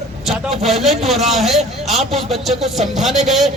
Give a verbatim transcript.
ज्यादा वायलेंट हो रहा है, आप उस बच्चे को समझाने गए,